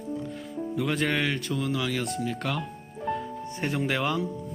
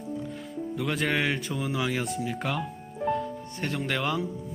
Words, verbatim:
누가 제일 좋은 왕이었습니까? 세종대왕?